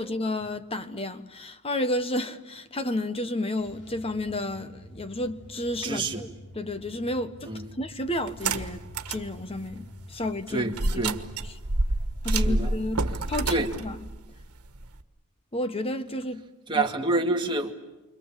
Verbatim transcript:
这个胆量，二一个是他可能就是没有这方面的，也不说知识吧，知识对对，就是没有，就可能学不了这些金融上面稍微对对，他可能靠天吧。我觉得就是对啊，很多人就是